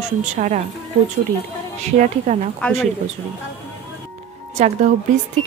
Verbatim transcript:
রসুন ছাড়া কচুরির সেরা ঠিকানা খুশির কচুরি। চাকদাহ ব্রিজ থেকে